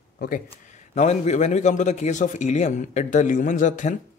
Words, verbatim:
Okay. Now when we, when we come to the case of ileum, it, the lumens are thin